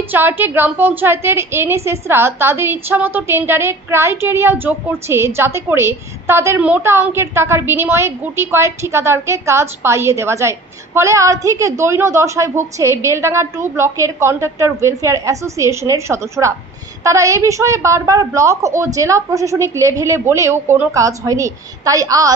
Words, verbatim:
চারটি গ্রাম পঞ্চায়েতের এনএসএসরা তাদের ইচ্ছামতো টেন্ডারে ক্রাইটেরিয়া যোগ করছে যাতে করে তাদের মোটা অঙ্কের টাকার বিনিময়ে গুটি কয়েক ঠিকাদারকে কাজ পাইয়ে দেওয়া যায়। ফলে আর্থিক দৈন্য দশায় ভুগছে বেলডাঙ্গা টু ব্লকের কন্ট্রাক্টর ওয়েলফেয়ার অ্যাসোসিয়েশনের সদস্যরা। তারা এই বিষয়ে বারবার ব্লক ও জেলা প্রশাসনিক লেভেলে বলেও কোনো কাজ হয়নি। তাই আজ